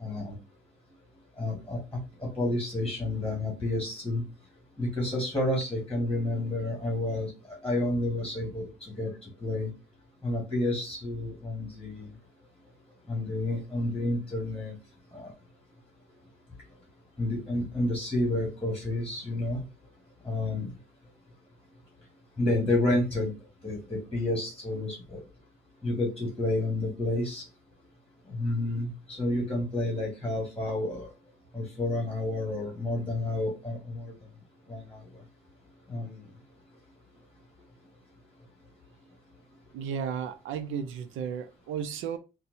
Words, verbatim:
uh, a, a, a police station than a P S two, because as far as I can remember, I was I only was able to get to play on a P S two on the on the on the internet, uh, in the on, on the cyber cafes, you know. Um, they they rented the, the P S twos, but you get to play on the place. Mm, so you can play like half hour or for an hour or more than hour, uh, more than one hour. Um, Yeah, I get you there. Also,